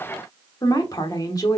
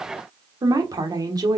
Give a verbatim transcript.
For my part, I enjoyed